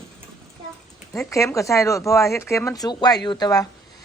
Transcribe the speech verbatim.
เฮ็ดเค็มก็ใส่โดดเพราะว่าเฮ็ดเค็มมันสุกไว้อยู่แต่ว่า